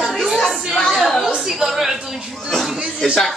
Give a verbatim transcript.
Exact.